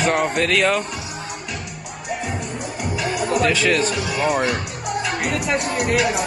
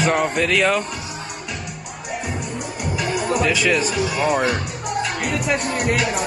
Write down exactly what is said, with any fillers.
It's all video. This shit's hard. You're gonna text me your name and I'll